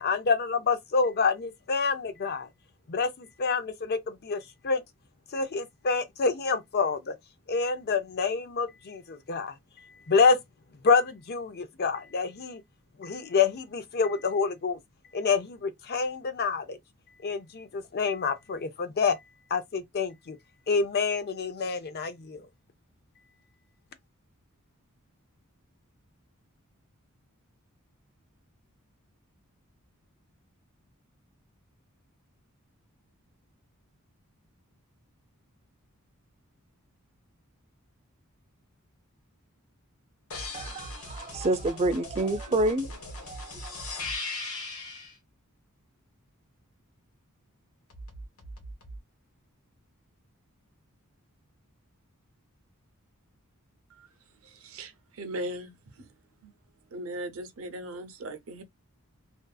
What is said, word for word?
And soul, God, and his family, God. Bless his family so they could be a strength to his to him, Father. In the name of Jesus, God. Bless Brother Julius, God, that he, he that he be filled with the Holy Ghost and that he retain the knowledge. In Jesus' name I pray. And for that, I say thank you. Amen and amen, and I yield. Sister Brittany, can you pray? Amen. Amen. I just made it home so I can hear.